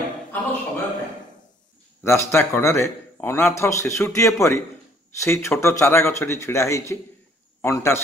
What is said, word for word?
आम समय प्राय रास्ता कड़े अनाथ शिशुटीए परी से छोट चारा गछटी छिड़ा होईची अंटा